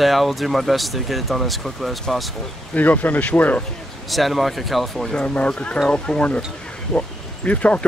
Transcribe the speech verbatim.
I will do my best to get it done as quickly as possible. You go finish where? Santa Monica, California. Santa Monica, California. Well, you've talked